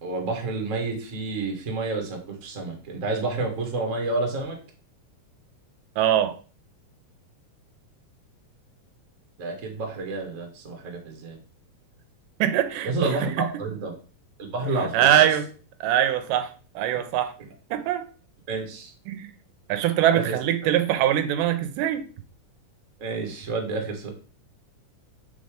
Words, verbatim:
هو البحر الميت فيه فيه ميه بس ما فيهوش سمك، انت عايز بحر ما فيهوش ولا ميه ولا سمك؟ اه. ده اكيد بحر جامد ده، بس بحر جامد ازاي؟ يا اسطى البحر اللي على الخريطه ده، البحر اللي على ايوه الخريطه. ايوه صح ايوه صح. ماشي. شفت بقى اخر بتخليك سؤال. تلف حوالين دماغك ازاي. ماشي ودي اخر سؤال.